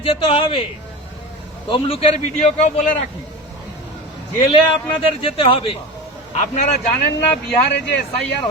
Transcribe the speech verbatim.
যেতে হবে তমলুকের ভিডিওকেও বলে রাখি, জেলে আপনাদের যেতে হবে। আপনারা জানেন না বিহারে যে এসআইআর